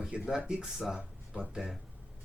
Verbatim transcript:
похідна х по t.